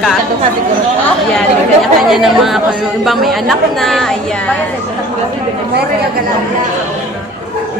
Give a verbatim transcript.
Ayan, kanya-kanya ng mga ibang may anak na. Ayan.